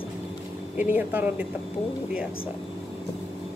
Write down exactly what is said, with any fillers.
ininya taruh di tepung biasa.